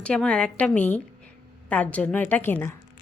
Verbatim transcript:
আমার আর একটা মেয়ে, তার জন্য এটা কেনা।